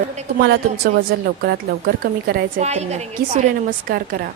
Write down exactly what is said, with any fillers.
तुम्हाला तुमचं वजन लवकरात लवकर कमी करायचं आहे तर नक्की सूर्यनमस्कार करा.